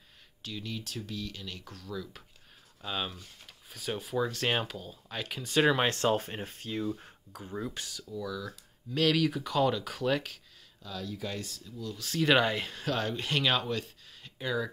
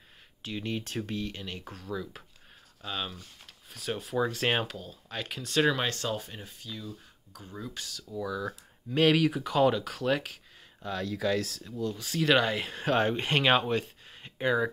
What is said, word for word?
Do you need to be in a group? Um, so, for example, I consider myself in a few groups, or maybe you could call it a clique. Uh, you guys will see that I uh, hang out with Eric